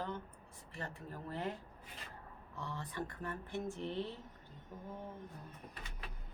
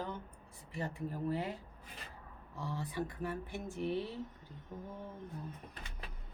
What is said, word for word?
스피 같은 경우에 어, 상큼한 펜지, 그리고 뭐